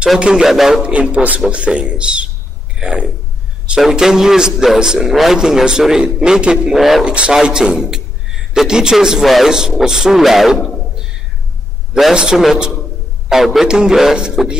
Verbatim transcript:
talking about impossible things. Okay? So we can use this in writing a story, make it more exciting. The teacher's voice was so loud, the astronaut orbiting Earth could